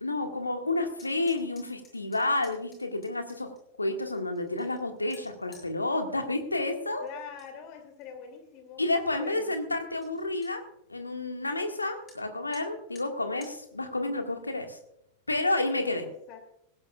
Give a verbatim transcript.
No, como una feria, un festival, ¿viste? Que tengas esos jueguitos en donde tiras las botellas con las pelotas, ¿viste eso? Claro, eso sería buenísimo. Y después, en vez de sentarte aburrida en una mesa a comer, digo, comes, vas comiendo lo que vos querés. Pero ahí me quedé. Exacto.